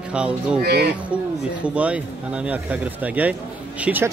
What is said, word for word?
کالگو گل خوبی خوبای منم یک تا گرفتگی شیر